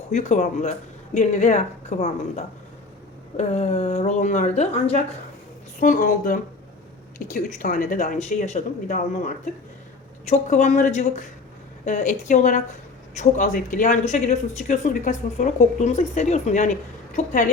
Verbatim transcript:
koyu kıvamlı bir Nivea kıvamında e, rolonlardı. Ancak son aldığım iki üç tane de, de aynı şeyi yaşadım. Bir daha almam artık. Çok kıvamları cıvık, e, etki olarak çok az etkili. Yani duşa giriyorsunuz, çıkıyorsunuz, birkaç gün sonra koktuğunuzu hissediyorsunuz. Yani çok terli